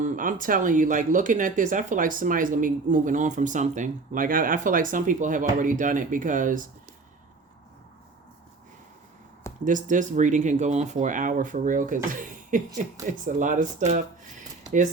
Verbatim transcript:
I'm telling you, like, looking at this, I feel like somebody's going to be moving on from something. Like, I, I feel like some people have already done it, because this this reading can go on for an hour for real, because it's a lot of stuff. It's